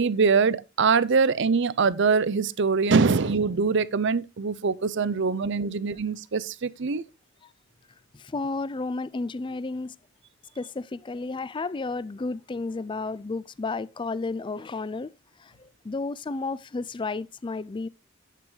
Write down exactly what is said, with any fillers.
Beard, are there any other historians you do recommend who focus on Roman engineering specifically? For Roman engineering s- specifically, I have heard good things about books by Colin O'Connor, though some of his writes might be